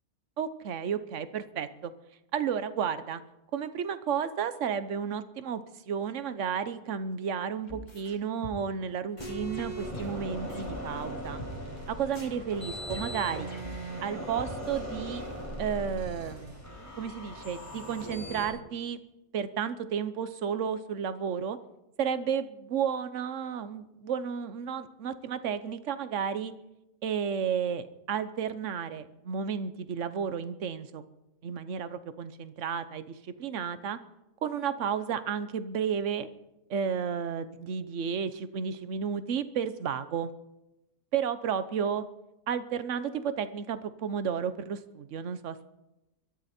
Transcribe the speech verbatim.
Okay, okay, perfetto. Allora guarda, come prima cosa sarebbe un'ottima opzione magari cambiare un pochino nella routine questi momenti di pausa. A cosa mi riferisco? Magari al posto di, ehm, come si dice, di concentrarti per tanto tempo solo sul lavoro, sarebbe buona un buono un'o un'ottima tecnica magari Ehm, alternare momenti di lavoro intenso in maniera proprio concentrata e disciplinata, con una pausa anche breve, ehm, di dieci, quindici minuti per svago. Però proprio alternando tipo tecnica po pomodoro per lo studio, non so s